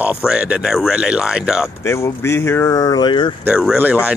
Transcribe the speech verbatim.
all Fred, and they're really lined up. They will be here earlier. They're really lined up.